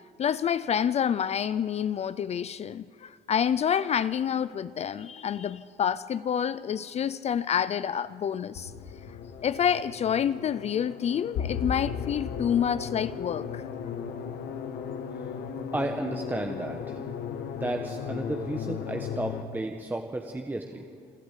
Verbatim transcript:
Plus, my friends are my main motivation. I enjoy hanging out with them, and the basketball is just an added uh, bonus. If I joined the real team, it might feel too much like work. I understand that. That's another reason I stopped playing soccer seriously.